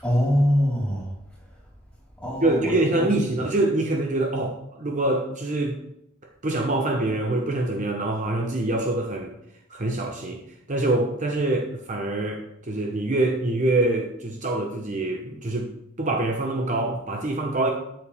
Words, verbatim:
哦，就就有点像哦，逆行的，就是你可能觉得哦，如果就是不想冒犯别人或者不想怎么样，然后好像自己要说的很很小心，但是我但是反而就是你越你越就是照着自己，就是不把别人放那么高，把自己放高